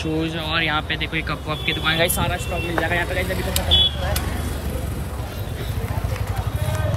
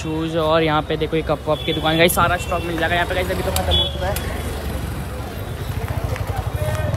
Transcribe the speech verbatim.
Shoes और यहाँ पे देखो ये कप वप की दुकान का सारा स्टॉक मिल जाएगा यहाँ पे। अभी तो खत्म हो चुका है।